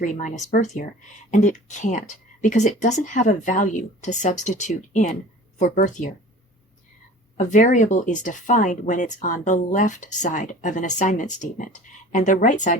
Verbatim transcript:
three minus birth year, and it can't, because it doesn't have a value to substitute in for birth year. A variable is defined when it's on the left side of an assignment statement, and the right side